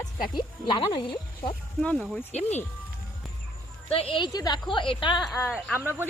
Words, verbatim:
কাকি লাগানো এগুলো সব না না হয়েছে এমনি। তো এই যে দেখো এটা আমরা বলি